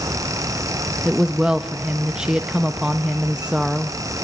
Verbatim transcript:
It was well for him that she had come upon him in his sorrow.